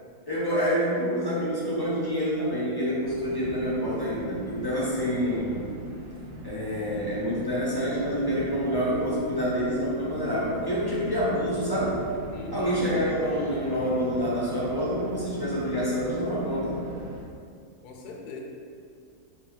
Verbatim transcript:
Eu, é um dos amigos que eu banco dinheiro também, que ele depositou dinheiro na minha conta ainda. Então, assim, é, é muito interessante, mas eu quero ir para um lugar que eu possa cuidar deles de uma forma vulnerável. Porque é um tipo de abuso, sabe? Alguém chegar com um imóvel do lado da sua conta, como se tivesse a obrigação de ter uma conta. Com certeza.